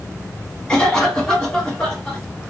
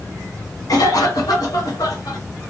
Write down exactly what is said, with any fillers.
(no speech)